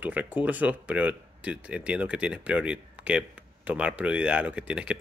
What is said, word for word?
tus recursos, pero entiendo que tienes priori- que tomar prioridad a lo que tienes que